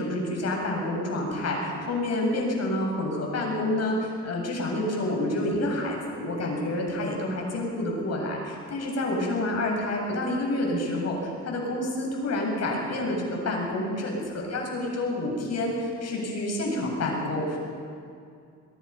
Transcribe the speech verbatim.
就是居家办公状态，后面变成了混合办公呢，呃，至少那个时候我们只有一个孩子，我感觉他也都还兼顾得过来。但是在我生完二胎不到一个月的时候，他的公司突然改变了这个办公政策，要求一周五天是去现场办公。